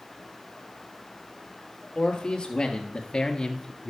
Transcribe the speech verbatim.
Orpheus wedded the fair nymph